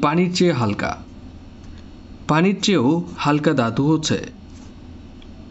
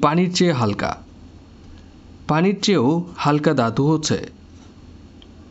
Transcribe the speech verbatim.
পানির চেয়ে হালকা। পানির চেয়েও হালকা ধাতু হচ্ছে